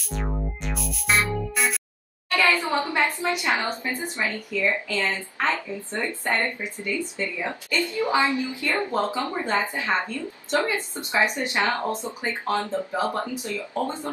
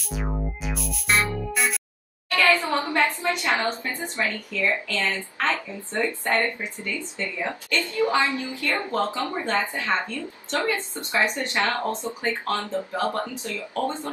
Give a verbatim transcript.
Hi guys, and welcome back to my channel. It's Princess Rennie here, and I am so excited for today's video. If you are new here, welcome. We're glad to have you. Don't forget to subscribe to the channel. Also click on the bell button so you're always notified